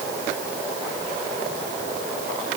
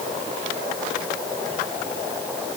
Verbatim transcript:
(no speech)